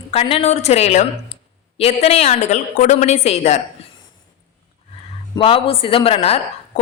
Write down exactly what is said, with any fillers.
கண்ணனூர் சிறையிலும் எத்தனை ஆண்டுகள் கொடுமணி செய்தார்? வ உ சிதம்பரனார்